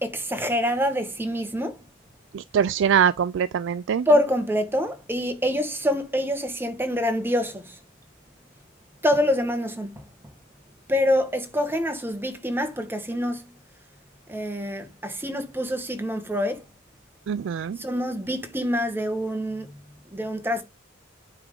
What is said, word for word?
exagerada de sí mismo. Distorsionada completamente. Por completo. Y ellos son, ellos se sienten grandiosos. Todos los demás no son. Pero escogen a sus víctimas porque así nos, eh, así nos puso Sigmund Freud. Uh-huh. Somos víctimas de un, de un trastorno